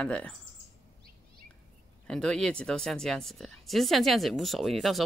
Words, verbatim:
的，很多叶子都像这样子的。其实像这样子也无所谓，你到时候。